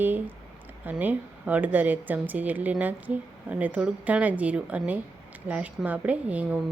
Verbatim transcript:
અને હળદર એક ચમચી જેટલી નાખીએ અને થોડુંક ધાણા જીરું અને લાસ્ટમાં આપણે હિંગ ઉમેરીએ.